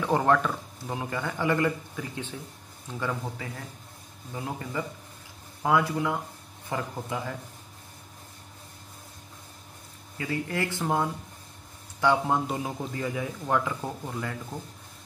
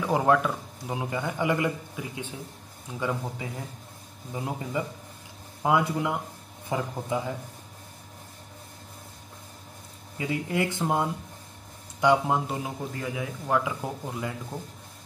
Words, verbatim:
और वाटर दोनों क्या है, अलग अलग तरीके से गर्म होते हैं। दोनों के अंदर पाँच गुना फर्क होता है। यदि एक समान तापमान दोनों को दिया जाए, वाटर को और लैंड को,